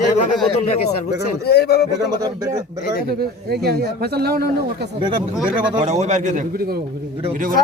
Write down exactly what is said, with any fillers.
এইভাবে বোতল রাখে স্যার বুঝছেন এইভাবে বোতল এই ফসল নাও না ওর কাছে ওই বাইরে ভিডিও করো ভিডিও